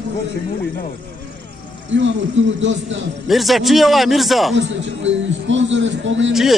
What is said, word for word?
Imamo tu dosta... Mirza, čiji je ovaj Mirza? Poslije ćemo i sponzore spomenuti.